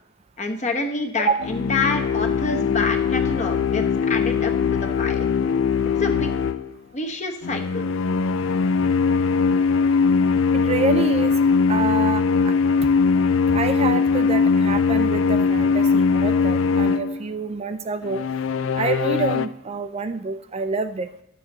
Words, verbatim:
And suddenly that entire author's back catalogue gets added up to the pile. It's a big vicious cycle. It really is. Uh, I had to that happen with the fantasy author and a few months ago. I read on uh, one book, I loved it,